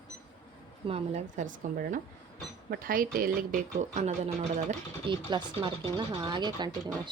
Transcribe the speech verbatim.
ಮಾಮೂಲಾಗಿ ತರಿಸ್ಕೊಂಬಿಡೋಣ. But height ಎಲ್ಲಿಗೆ ಬೇಕು ಅನ್ನೋದನ್ನು ನೋಡೋದಾದರೆ ಈ ಪ್ಲಸ್ ಮಾರ್ಕಿಂಗ್ನ ಹಾಗೆ ಕಂಟಿನ್ಯೂ